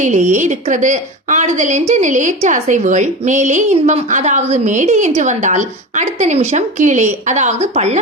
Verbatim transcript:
நிலையே இருக்கிறது. ஆடுதல் என்ற நிலையற்ற அசைவுகள். மேலே இன்பம் அதாவது மேடு என்று வந்தால் அடுத்த நிமிஷம் கீழே அதாவது பள்ளம்